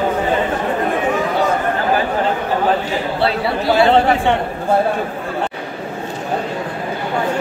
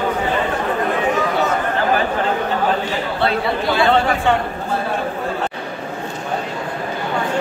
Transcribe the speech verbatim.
Oh,